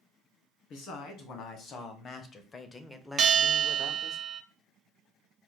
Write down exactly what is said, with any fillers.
Besides, when I saw Master fainting, it left me without the...